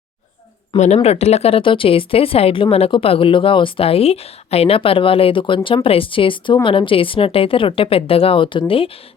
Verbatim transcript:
మనం రొట్టెల కర్రతో చేస్తే సైడ్లు మనకు పగుళ్ళుగా వస్తాయి. అయినా పర్వాలేదు, కొంచెం ప్రెస్ చేస్తూ మనం చేసినట్టయితే రొట్టె పెద్దగా అవుతుంది.